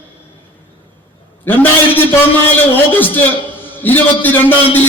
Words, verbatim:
രണ്ടായിരത്തി പതിനാല് ഓഗസ്റ്റ് ഇരുപത്തിരണ്ടാം തീയതി